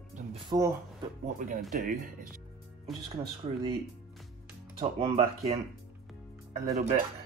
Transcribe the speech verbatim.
than before, but what we're going to do is I'm just going to screw the top one back in a little bit